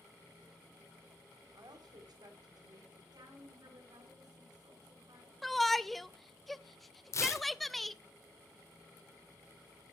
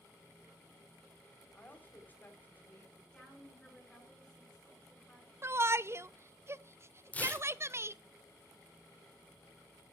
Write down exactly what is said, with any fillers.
I also expect you to be down here with Ellis and social life. Who are you? Get away from me!